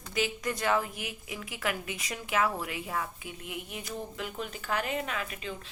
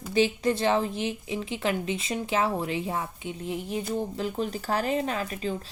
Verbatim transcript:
देखते जाओ ये इनकी कंडीशन क्या हो रही है आपके लिए। ये जो बिल्कुल दिखा रहे हैं ना एटीट्यूड,